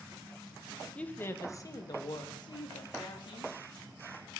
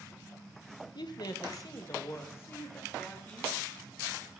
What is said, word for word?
You've never seen the world.